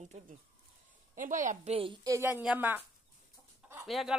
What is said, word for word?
ntodi embo ya bei eya nyama eyagala